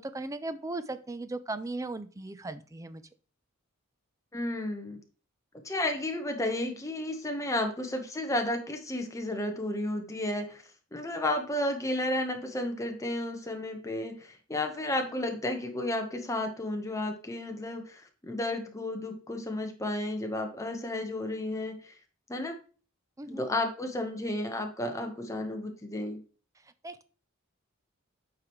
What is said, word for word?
तो कहीं न कहीं बोल सकते हैं कि जो कमी है उनकी ही खलती है मुझे। हुँ। अच्छा ये भी बताइए कि इस समय आपको सबसे ज़्यादा किस चीज़ की ज़रूरत हो रही होती है? मतलब आप अकेला रहना पसंद करते हैं उस समय पे या फिर आपको लगता है कि कोई आपके साथ हो जो आपके मतलब दर्द को, दुःख को समझ पाएँ जब आप असहज हो रही हैं, है ना? हुँ, तो हुँ। आपको समझें, आपका आपको सहानुभूति दें? देख